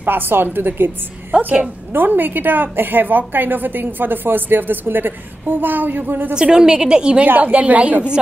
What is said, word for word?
pass on to the kids. Okay. So don't make it a, a havoc kind of a thing for the first day of the school that, oh wow, you're going to the... So don't make it the event yeah, of their life.